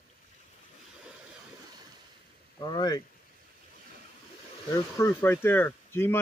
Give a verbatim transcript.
All right. There's proof right there. G-Money.